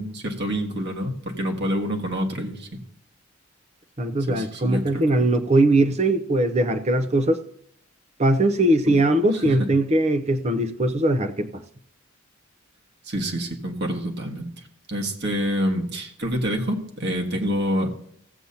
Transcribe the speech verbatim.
cierto vínculo, ¿no? Porque no puede uno con otro y sí. Exacto, o Sí, sea, sí, es sí, como yo que al creo que... final no cohibirse y pues dejar que las cosas pasen si, si ambos sienten que, que están dispuestos a dejar que pasen. Sí, sí, sí, concuerdo totalmente. Este, creo que te dejo. Eh, tengo